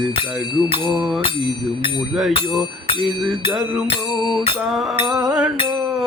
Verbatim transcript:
இது தகுமோ இது முறையோ இது தர்மோ தானோ